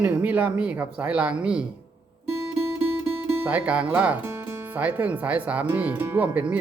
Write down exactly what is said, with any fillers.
หนึ่งมีลามีครับสายล่างมีสายกลางล่าสายเทิงสายสามมีร่วมเป็นมี